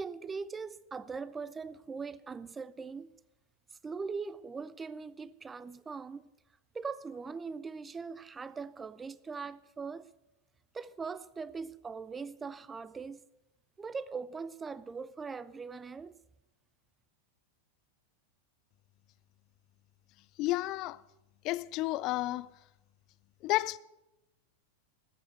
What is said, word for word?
Encourages other person who is uncertain. Slowly a whole community transformed because one individual had the courage to act first. That first step is always the hardest, but it opens the door for everyone else. Yeah, it's true. Uh, that's